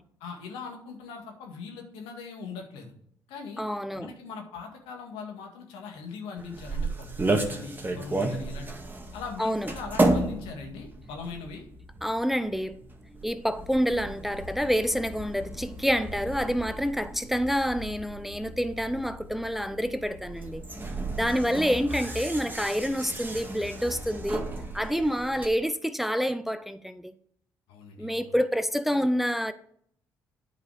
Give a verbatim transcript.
ఆ! ఇలా అనుకుంటున్నారు తప్ప వీళ్ళు తిన్నదేం ఉండట్లేదు. కానీ అవును. మనకి మన పాతకాలం వాళ్ళు మాత్రం చాలా హెల్తీగా అందించారండి. పప్పు Left, గాని, take పప్పు one. గాని ఇలాంటివి. అలా మీకు అవును. కూడా అలాంటివి అందించారండి బలమైనవి? అవునండి. ఈ పప్పుండలు అంటారు కదా! వేరుశనగ ఉండలు చిక్కీ అంటారు. అది మాత్రం ఖచ్చితంగా నేను, నేను తింటాను. మా కుటుంబంలో అందరికీ పెడతానండి. దానివల్ల ఏంటంటే మనకు ఐరన్ ఒస్తుంది, బ్లడ్ ఒస్తుంది. అది మా లేడీస్‌కి చాలా ఇంపార్టెంట్ అండి. అవునండి. మే అవును. ఇప్పుడు ప్రస్తుతం ఉన్న